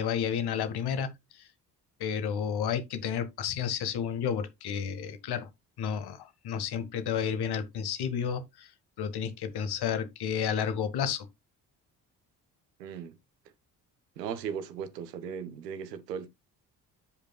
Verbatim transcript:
vaya bien a la primera, pero hay que tener paciencia según yo, porque claro, no, no siempre te va a ir bien al principio, pero tenés que pensar que a largo plazo. Mm. No, sí, por supuesto, o sea, tiene, tiene que ser todo el